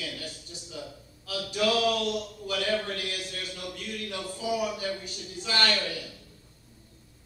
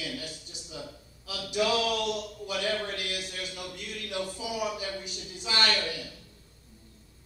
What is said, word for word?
And that's just a, a dull, whatever it is. There's no beauty, no form that we should desire in.